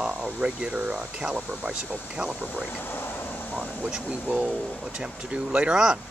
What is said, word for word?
a regular uh, caliper, bicycle caliper brake on it, which we will attempt to do later on.